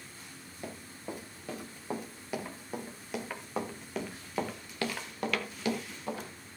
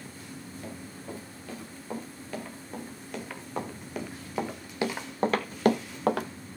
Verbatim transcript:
(no speech)